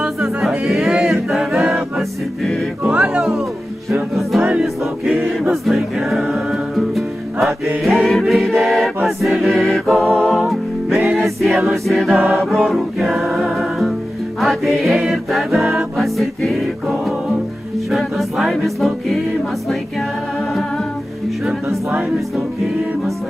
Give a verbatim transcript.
Зазадіє тебе посіти колю, що до славі слуки возликав. А тієї прийде поселіко, мене сілося добро рука. А тієї в тебе посітико, що до славі слуки маслика, що до славі слуки маслика.